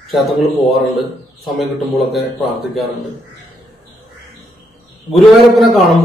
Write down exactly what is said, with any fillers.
ക്ഷേത്രങ്ങളിൽ പോകാറുണ്ട്, സമയം കിട്ടുമ്പോഴൊക്കെ പ്രാർത്ഥിക്കാറുണ്ട്. ഗുരുവായൂരപ്പനെ കാണുമ്പോൾ